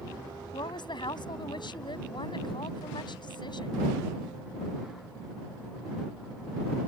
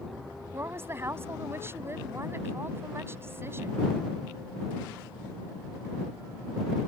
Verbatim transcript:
Nor was the household in which she lived one that called for much decision.